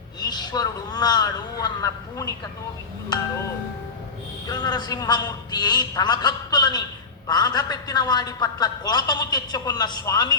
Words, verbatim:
ఈశ్వరుడున్నాడు అన్న పూనికతో వింటున్నారో, ఉగ్రనరసింహమూర్తి అయి తన భక్తులని బాధ పెట్టిన వాడి పట్ల కోపము తెచ్చుకున్న స్వామి